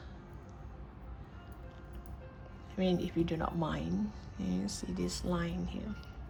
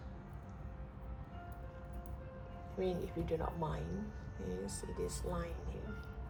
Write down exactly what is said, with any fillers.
I mean, if you do not mind, you see this line here.